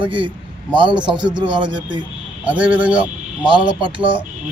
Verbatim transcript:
మాలలు సంసిద్ధులు కావాలని చెప్పి అదేవిధంగా మాలల పట్ల